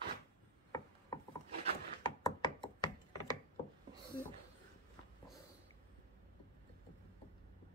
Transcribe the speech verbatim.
(no speech)